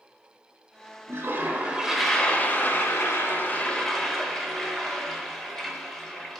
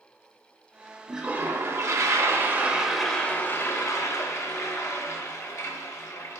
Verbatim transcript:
(no speech)